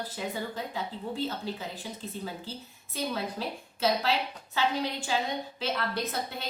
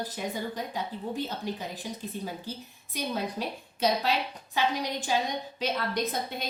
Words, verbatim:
Share जरूर करें ताकि वो भी अपनी करेक्शन किसी मंथ की सेम मंथ में कर पाए। साथ में मेरे चैनल पे आप देख सकते हैं